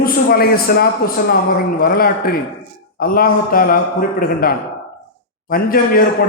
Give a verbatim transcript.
யூசுப் அலைஹிஸ்ஸலாத்து வஸ்ஸலாம் அவர்களின் வரலாற்றில் அல்லாஹு தஆலா குறிப்பிடுகின்றான். பஞ்சம் ஏற்படும்